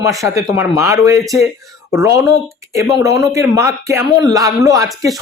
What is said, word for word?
তোমার সাথে তোমার মা রয়েছে। রৌনক এবং রৌনকের মা কেমন লাগলো আজকে